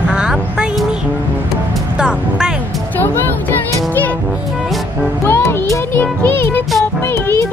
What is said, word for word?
Apa ini? Topeng. Coba Ujang lihat Ki. Ini. Wah iya nih Ki, ini topeng.